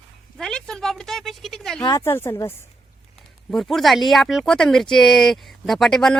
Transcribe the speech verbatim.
झाली सोनपापडी तो पैसे किती झाली? हा चल चल बस भरपूर झाली. आपल्याला कोथिंबीरचे धपाटे बनवा